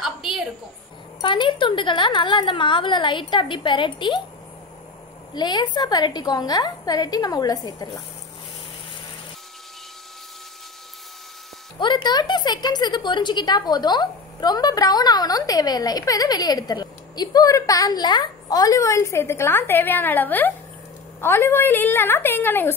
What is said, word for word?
அப்படியே இருக்கும். பன்னீர் துண்டுகளை நல்லா அந்த மாவுல லைட்டா அப்படி பெரட்டி லேசா பெரட்டிக்கோங்க. பெரட்டி நம்ம உள்ள சேர்த்துடலாம். ஒரு முப்பது செகண்ட்ஸ் இது பொரிஞ்சுக்கிட்டா போதும். ரொம்ப பிரவுன் ஆகணும் தேவையில்லை. இப்போ இதை வெளியே எடுத்துடலாம். இப்போ ஒரு பேன்ல ஆலிவ் ஆயில் சேர்த்துக்கலாம் தேவையான அளவு. ஆலிவ் ஆயில் இல்லைன்னா தேங்காய் யூஸ்